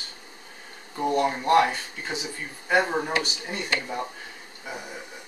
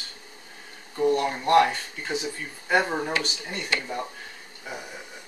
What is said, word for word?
go along in life. Because if you've ever noticed anything about uh,